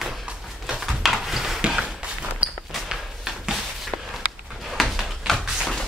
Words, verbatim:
(no speech)